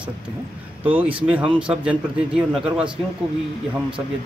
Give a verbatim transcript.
सकते हैं। तो इसमें हम सब जनप्रतिनिधि और नगरवासियों को भी हम सब ये